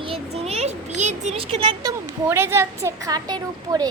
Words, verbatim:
বিয়ের জিনিস বিয়ের জিনিস কিন্তু একদম ভরে যাচ্ছে খাটের উপরে।